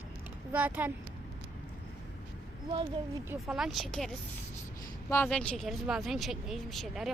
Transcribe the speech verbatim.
Zaten bazen video falan çekeriz. Bazen çekeriz, bazen çekmeyiz, bir şeyler